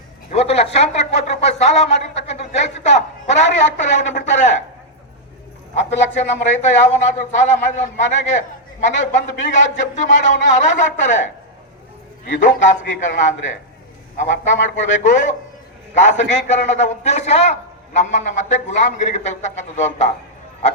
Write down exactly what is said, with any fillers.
ಇವತ್ತು ಲಕ್ಷಾಂತರ ಕೋಟಿ ರೂಪಾಯಿ ಸಾಲ ಮಾಡಿರ್ತಕ್ಕಂಥ ದೇಶದ ಪರಾರಿ ಆಗ್ತಾರೆ, ಅವನ್ನ ಬಿಡ್ತಾರೆ. ಹತ್ತು ಲಕ್ಷ ನಮ್ಮ ರೈತ ಯಾವನಾದ್ರೂ ಸಾಲ ಮಾಡಿ ಮನೆಗೆ ಮನೆಗೆ ಬಂದು ಬೀಗ ಜಪ್ತಿ ಮಾಡಿ ಅವನ ಹರಾಜಾಗ್ತಾರೆ. ಇದು ಖಾಸಗೀಕರಣ ಅಂದ್ರೆ ನಾವು ಅರ್ಥ ಮಾಡ್ಕೊಳ್ಬೇಕು. ಖಾಸಗೀಕರಣದ ಉದ್ದೇಶ ನಮ್ಮನ್ನ ಮತ್ತೆ ಗುಲಾಮಗಿರಿಗೆ ತಳ್ತಕ್ಕಂಥದ್ದು ಅಂತ.